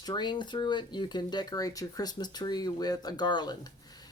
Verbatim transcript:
string through it, you can decorate your Christmas tree with a garland.